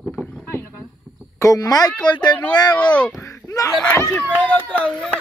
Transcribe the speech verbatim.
Con Michael de nuevo. ¡No! ¡La chifera otra vez!